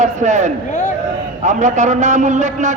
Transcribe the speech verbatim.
আমরা কারো নাম উল্লেখ না